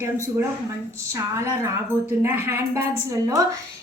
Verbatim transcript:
Items కూడా మంచి చాలా రాబోతున్నాయి. హ్యాండ్ బ్యాగ్స్లలో